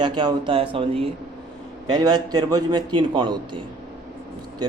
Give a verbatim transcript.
क्या क्या होता है समझिए। पहली बात, त्रिभुज में तीन कोण होते हैं।